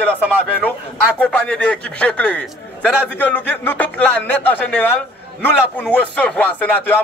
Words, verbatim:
Ensemble avec nous, accompagné des équipes éclairées. C'est-à-dire que nous, nous toute la nette en général, nous là pour nous recevoir, sénateur.